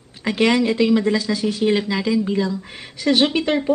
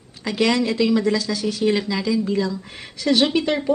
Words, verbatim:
Again, ito yung madalas na sisilip natin bilang sa Jupiter po